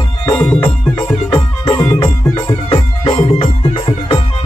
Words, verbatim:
(no speech)